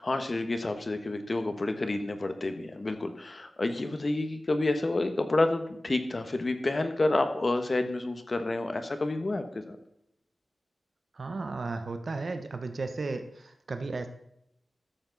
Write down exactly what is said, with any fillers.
हाँ, शरीर के हिसाब से देखिए व्यक्ति को कपड़े खरीदने पड़ते भी हैं, बिल्कुल। अ, ये बताइए कि कभी ऐसा हुआ है कि कपड़ा तो ठीक था, फिर भी पहनकर आप असहज महसूस कर रहे हों, ऐसा कभी हुआ है आपके साथ? हाँ, होता है ज अब जैसे कभी ऐस